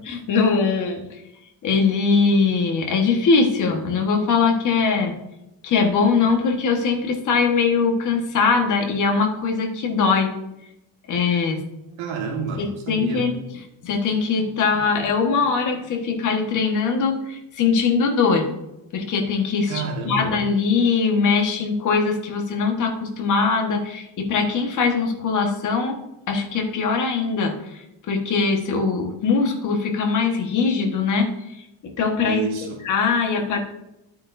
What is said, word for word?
Não, ele é difícil. Eu não vou falar que é que é bom não, porque eu sempre saio meio cansada e é uma coisa que dói. É, Caramba, não você tem sabia. que você tem que estar é uma hora que você fica ali treinando sentindo dor, porque tem que esticar Caramba. dali, mexe em coisas que você não está acostumada. E para quem faz musculação, acho que é pior ainda, porque seu músculo fica mais rígido, né? Então, para Isso. esticar e